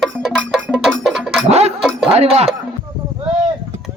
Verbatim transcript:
अरे वा